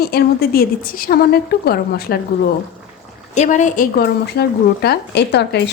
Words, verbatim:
এর মধ্যে দিয়ে দিচ্ছি সামান্য একটু গরম মশলার গুঁড়ো। এবারে এই গরম মশলার গুঁড়োটা এই তরকারির